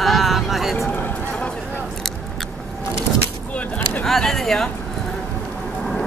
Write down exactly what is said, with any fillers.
Ah, my head. Ah, there they are.